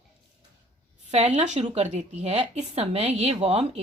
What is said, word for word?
फैलना शुरू कर देती है, इस समय ये वर्म